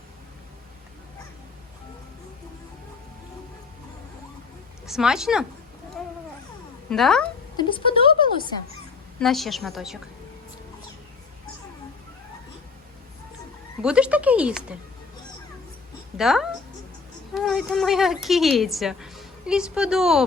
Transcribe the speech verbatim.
Смачно? Да? Тобі сподобалося? На ще шматочок. Будеш таке їсти? Да? Ой, ти моя киця. Їй сподобалося.